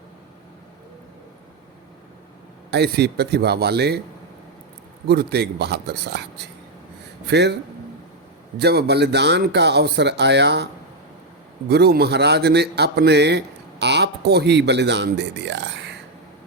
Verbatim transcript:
ऐसी प्रतिभा वाले गुरु तेग बहादुर साहब जी। फिर जब बलिदान का अवसर आया, गुरु महाराज ने अपने आप को ही बलिदान दे दिया।